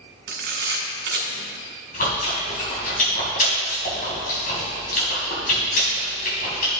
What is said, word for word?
(no speech)